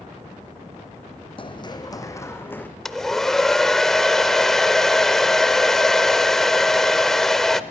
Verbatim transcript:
(no speech)